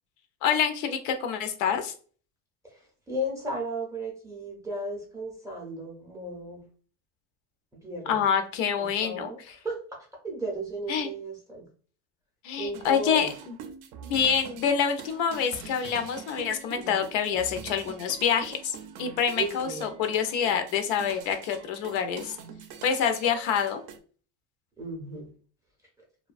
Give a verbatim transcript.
Hola Angélica, ¿cómo estás? Bien, Sara, por aquí ya descansando, modo viernes Ah, qué o bueno. sábado. Ya no sé ni en qué día estoy. ¿Y cómo vas? Oye, bien, de la última vez que hablamos me habías comentado que habías hecho algunos viajes y por ahí me causó Sí. curiosidad de saber a qué otros lugares pues has viajado. Ujú.